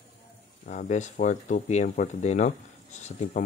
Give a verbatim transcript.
Uh, best for two p m for today, no? So, sa ating